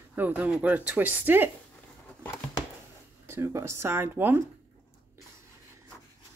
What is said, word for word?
Oh, then we've got to twist it. So we've got a side one.